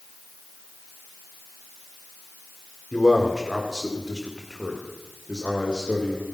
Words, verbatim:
He lounged opposite the district attorney, his eyes studying